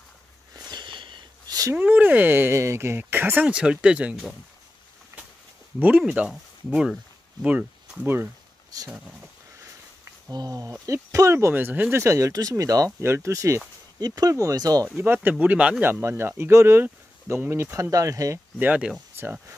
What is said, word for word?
식물에게 가장 절대적인 건 물입니다. 물, 물, 물. 자, 어, 잎을 보면서, 현재 시간 열두 시입니다. 열두 시. 잎을 보면서 이 밭에 물이 많냐 안 많냐 이거를 농민이 판단을 해 내야 돼요. 자,